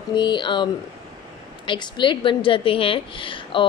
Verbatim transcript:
अपनी एक्सप्लेट बन जाते हैं